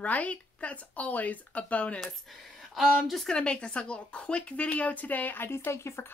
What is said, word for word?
right? That's always a bonus. I'm um, just going to make this a little quick video today. I do thank you for